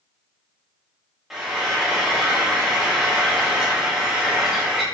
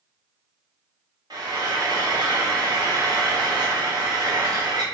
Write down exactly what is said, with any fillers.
(no speech)